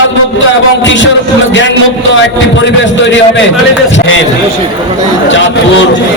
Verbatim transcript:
মুক্ত এবং কিশোর গ্যাং মুক্ত একটি পরিবেশ তৈরি হবে। চাঁদপুর